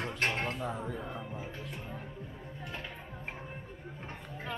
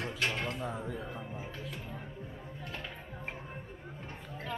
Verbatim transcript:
سالان نحوه یکم ورزش کنم.